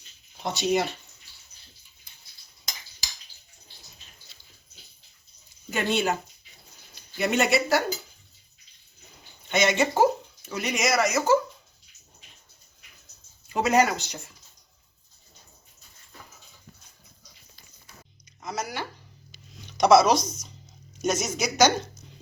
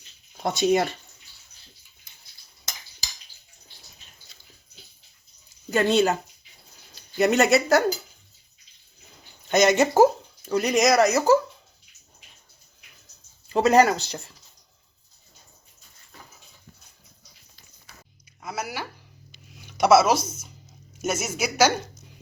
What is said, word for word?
خطير جميلة جميلة جدا، هيعجبكم. قولي لي ايه رأيكم، وبالهنا والشفا. عملنا طبق رز لذيذ جدا